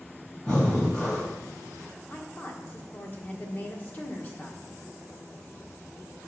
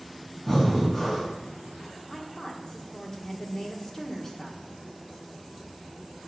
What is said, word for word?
I thought this organ had been made of sterner stuff.